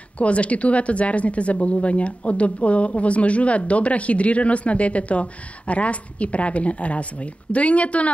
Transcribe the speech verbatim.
кои заштитуваат од заразните заболувања, овозможуваат добра хидрираност на детето, раст и правилен развој. Доењето на